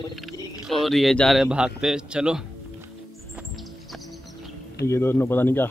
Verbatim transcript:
और ये जा रहे भागते। चलो ये दोनों पता नहीं क्या